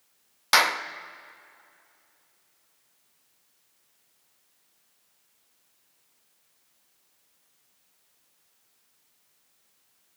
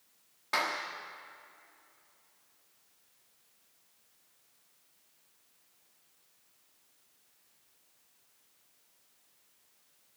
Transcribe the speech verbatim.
(no speech)